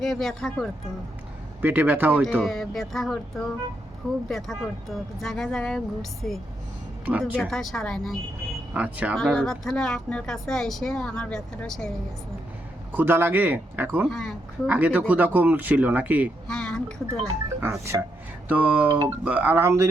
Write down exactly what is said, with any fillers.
ব্যথা করতো, পেটে ব্যথা হইতো, ব্যথা করতো, খুব ব্যথা করতো, জায়গায় জায়গায় ঘুরছি কিন্তু ব্যথা সারায় নাই। আচ্ছা, আপনার তাহলে আপনার কাছে এসে আমার ব্যথাটা সেরে গেছে। ক্ষুধা লাগে এখন? হ্যাঁ, আগে তো ক্ষুধা কম ছিল নাকি? হ্যাঁ, এখন ক্ষুধা লাগে। আচ্ছা, তো আলহামদুলিল্লাহ।